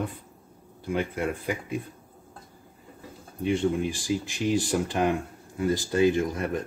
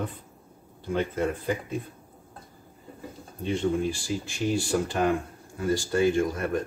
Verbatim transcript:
to make that effective. Usually when you see cheese sometime in this stage, it'll have that